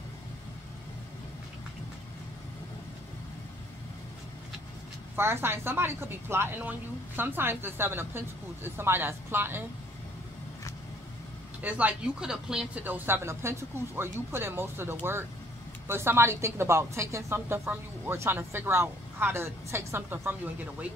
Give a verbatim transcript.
Fire sign, somebody could be plotting on you. Sometimes the Seven of Pentacles is somebody that's plotting. It's like you could have planted those Seven of Pentacles, or you put in most of the work, but somebody thinking about taking something from you or trying to figure out how to take something from you and get away